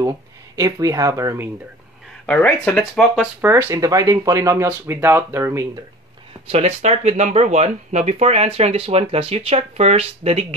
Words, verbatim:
if we have a remainder. Alright, so let's focus first in dividing polynomials without the remainder. So let's start with number one. Now before answering this one, class, you check first the